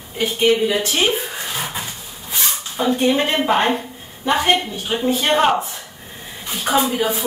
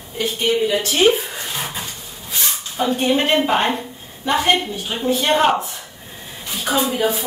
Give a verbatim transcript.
Ich gehe wieder tief und gehe mit dem Bein nach hinten. Ich drücke mich hier raus. Ich komme wieder vor.